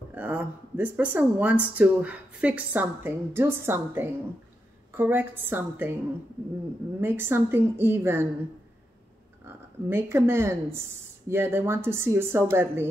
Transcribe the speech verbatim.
Uh, this person wants to fix something, do something, correct something, make something even, uh, make amends. Yeah, they want to see you so badly.